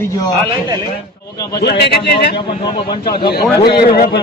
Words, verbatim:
બીજો